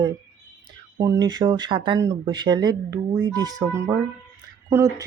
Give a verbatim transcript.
উনিশশো সাতানব্বই সালের দুই ডিসেম্বর কোনো